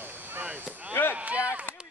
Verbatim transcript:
Nice. Good, Jack.